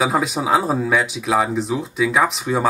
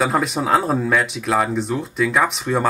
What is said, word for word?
Dann habe ich so einen anderen Magic-Laden gesucht, den gab es früher mal